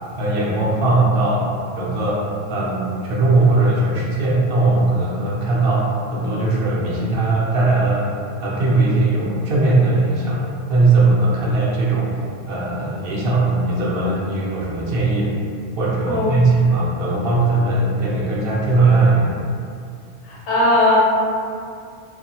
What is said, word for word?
呃眼光放到整个嗯全中国或者全世界，那我们可能能看到很多就是迷信它带来的呃并不一定有正面的影响。那你怎么能看待这种呃影响呢？你怎么你有什么建议或者愿景吗？能帮他们变得更加正能量一点？呃，